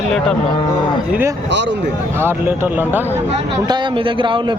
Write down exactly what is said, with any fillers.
లీటర్లు ఇది ఆరు ఉంది ఆరు లీటర్లు అంట ఉంటాయా మీ దగ్గర ఆవులు